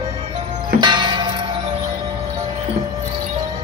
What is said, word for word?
(no speech)